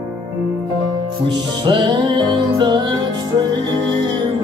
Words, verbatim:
We sang that strange